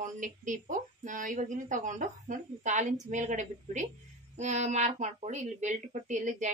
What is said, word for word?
Neck deep ಇವಾಗ ಇಲ್ಲಿ ತಗೊಂಡು ನೋಡಿ ಕಾಲಿಂಚ್ ಮೇಲ್ಗಡೆ ಬಿಟ್ಬಿಡಿ ಮಾರ್ಕ್ ಮಾಡ್ಕೊಳ್ಳಿ. ಇಲ್ಲಿ ಬೆಲ್ಟ್ ಪಟ್ಟಿಯಲ್ಲಿ